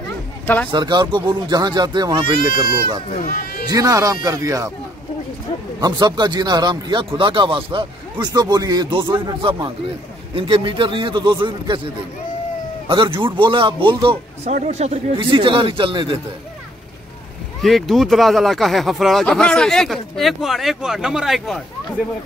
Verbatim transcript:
चला सरकार को बोलूं जहाँ जाते हैं वहाँ बिल लेकर लोग आते हैं। जीना हराम कर दिया आपने, हम सबका जीना हराम किया। खुदा का वास्ता कुछ तो बोलिए। ये दो सौ यूनिट सब मांग रहे हैं, इनके मीटर नहीं है तो दो सौ यूनिट कैसे देंगे? अगर झूठ बोला आप बोल दो, किसी जगह नहीं चलने देते। ये एक दूर दराज इलाका है हफराड़ा, जहाँ से एक एक वार्ड एक वार्ड नंबर एक वार्ड